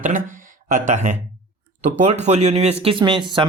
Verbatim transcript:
आता है। तो पोर्टफोलियो निवेश किस में